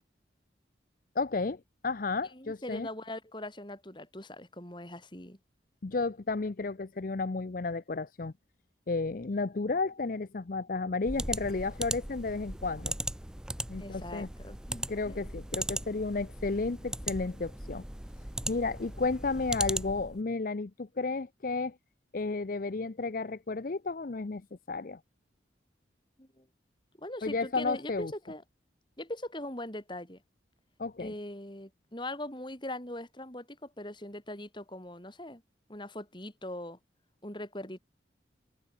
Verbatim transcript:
Ok, ajá, Y yo sería una sé. buena decoración natural, tú sabes cómo es así. Yo también creo que sería una muy buena decoración eh, natural tener esas matas amarillas que en realidad florecen de vez en cuando. Entonces, Exacto. creo que sí, creo que sería una excelente, excelente opción. Mira, y cuéntame algo, Melanie, ¿tú crees que eh, debería entregar recuerditos o no es necesario? Bueno, O si ya tú eso no quieres, yo se pienso que, usa. yo pienso que es un buen detalle. Ok, Eh, no algo muy grande o estrambótico, pero sí un detallito como, no sé, una fotito, un recuerdito